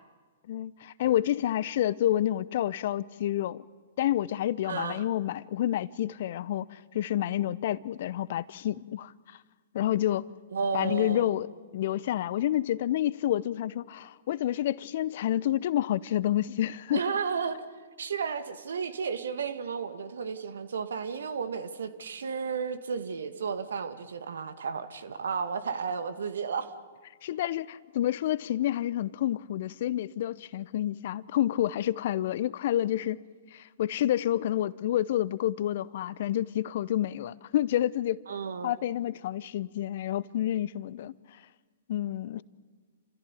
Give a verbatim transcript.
对，哎，我之前还试着做过那种照烧鸡肉，但是我觉得还是比较麻烦，因为我买我会买鸡腿，然后就是买那种带骨的，然后把它剔骨，然后就把那个哦，肉留下来。我真的觉得那一次我做出来说，我怎么是个天才，能做出这么好吃的东西？是吧？所以这也是为什么我就特别喜欢做饭，因为我每次吃自己做的饭，我就觉得啊，太好吃了啊，我太爱我自己了。是，但是怎么说呢？前面还是很痛苦的，所以每次都要权衡一下，痛苦还是快乐。因为快乐就是我吃的时候，可能我如果做的不够多的话，可能就几口就没了，觉得自己花嗯。费那么长时间，然后烹饪什么的，嗯，